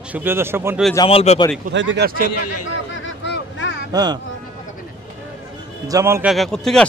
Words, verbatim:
সুপ্রিয় দর্শক মণ্ডলী, জামাল ব্যাপারী কোথায় থেকে আসছেন? হ্যাঁ, জামাল কাকা কোথেকে আসছেন?